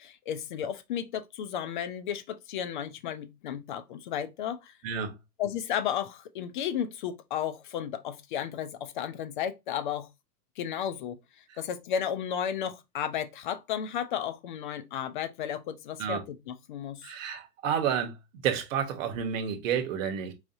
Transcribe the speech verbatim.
Essen wir oft Mittag zusammen, wir spazieren manchmal mitten am Tag und so weiter. Ja. Das ist aber auch im Gegenzug auch von der auf die andere S auf der anderen Seite aber auch genauso. Das heißt, wenn er um neun noch Arbeit hat, dann hat er auch um neun Arbeit, weil er kurz was Ja. fertig machen muss. Aber der spart doch auch 'ne Menge Geld, oder nicht?